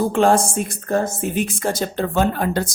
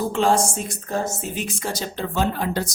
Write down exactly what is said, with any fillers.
तो class six का civics का चैप्टर वन अंडर